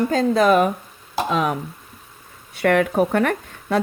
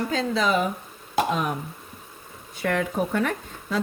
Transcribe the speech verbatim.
Dump in the um, shredded coconut. Now